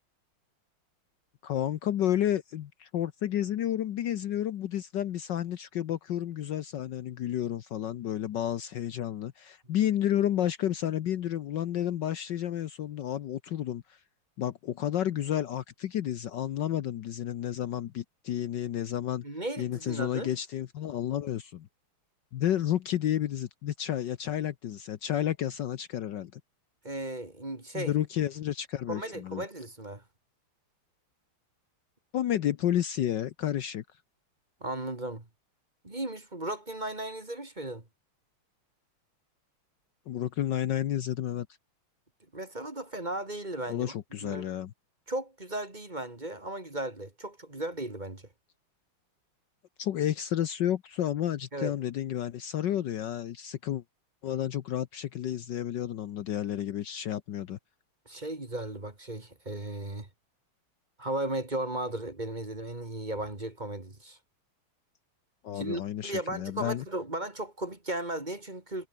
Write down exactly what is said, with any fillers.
Kanka böyle Shorts'ta geziniyorum bir geziniyorum bu diziden bir sahne çıkıyor bakıyorum güzel sahne hani gülüyorum falan böyle bazı heyecanlı. Bir indiriyorum başka bir sahne bir indiriyorum ulan dedim başlayacağım en sonunda abi oturdum. Bak o kadar güzel aktı ki dizi anlamadım dizinin ne zaman bittiğini ne zaman Neydi yeni dizinin sezona adı? geçtiğini falan anlamıyorsun. The Rookie diye bir dizi. The Çay, ya Çaylak dizisi. Ya Çaylak yazsana çıkar herhalde. Ee, The şey Rookie yazınca çıkar büyük komedi ihtimalle. komedi dizisi mi? Komedi, polisiye, karışık. Anladım. İyiymiş bu. Brooklyn Nine-Nine izlemiş miydin? Brooklyn Nine-Nine'i izledim evet. Mesela da fena değildi O bence. da çok güzel Yani ya. çok güzel değil bence ama güzeldi. Çok çok güzel değildi bence. Çok ekstrası yoktu ama ciddi Evet. anlamda dediğin gibi hani sarıyordu ya. Hiç sıkılmadan çok rahat bir şekilde izleyebiliyordun onu da diğerleri gibi hiç şey yapmıyordu. Şey güzeldi bak şey. Ee, How I Met Your Mother benim izlediğim en iyi yabancı komedidir. Abi Şimdi aynı şekilde yabancı ya. Ben komedi bana çok komik gelmez. Niye? Çünkü